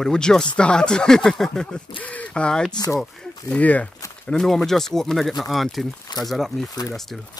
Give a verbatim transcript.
But we just start. Alright, so yeah. And I know I'm just hope I'm not get no haunting, because I don't me afraid of still.